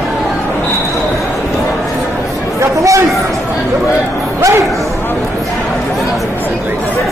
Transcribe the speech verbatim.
Got the lights! Lights!